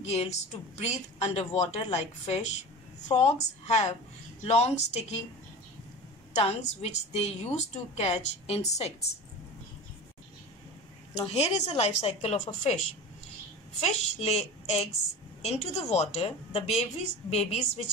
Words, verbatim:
gills to breathe underwater like fish. Frogs have long sticky tongues which they use to catch insects. Now here is a life cycle of a fish. Fish lay eggs into the water. The babies, babies which